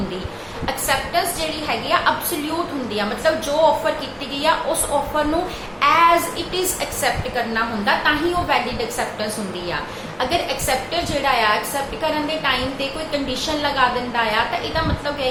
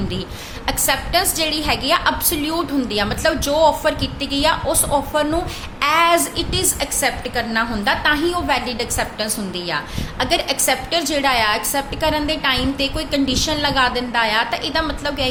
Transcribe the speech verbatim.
ਹੁੰਦੀ। ਐਕਸੈਪਟੈਂਸ ਜਿਹੜੀ ਹੈਗੀ ਆ ਅਬਸੋਲਿਊਟ ਹੁੰਦੀ ਆ, ਮਤਲਬ ਜੋ ਆਫਰ ਕੀਤੀ ਗਈ ਆ ਉਸ ਆਫਰ ਨੂੰ ਐਜ਼ ਇਟ ਇਜ਼ ਐਕਸੈਪਟ ਕਰਨਾ ਹੁੰਦਾ, ਤਾਂ ਹੀ ਉਹ ਵੈਲਿਡ ਐਕਸੈਪਟੈਂਸ ਹੁੰਦੀ ਆ। ਅਗਰ ਐਕਸੈਪਟਰ ਜਿਹੜਾ ਆ ਐਕਸੈਪਟ ਕਰਨ ਦੇ ਟਾਈਮ ਤੇ ਕੋਈ ਕੰਡੀਸ਼ਨ ਲਗਾ ਦਿੰਦਾ ਆ ਤਾਂ ਇਹਦਾ ਮਤਲਬ